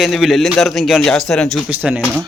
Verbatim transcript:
వీళ్ళు వెళ్ళిన తర్వాత ఇంకేమైనా చేస్తారని చూపిస్తాను నేను.